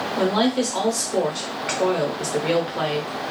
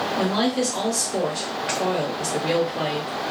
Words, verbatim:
When life is all sport, toil is the real play.